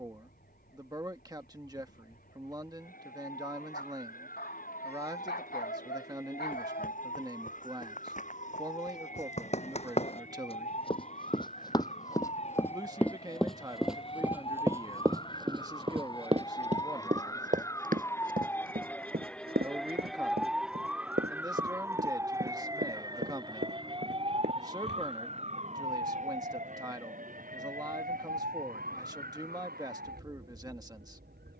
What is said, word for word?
The Berwick Captain Geoffrey, from London to Van Diemen's Land, arrived at the place where they found an Englishman of the name of Glass, formerly a corporal in the British artillery. Lucy became entitled to three hundred a year, and Missus Gilroy received one hundred. So we the cutter, and this Durham did to the dismay of the company. If Sir Bernard, Julius winced at the title, is alive and comes forward, I shall do my best to prove his innocence.